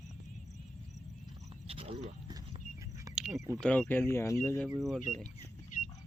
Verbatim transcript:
કૂતરાઓ ફેરી અંદર જાય કોઈ વાંધો નહીં.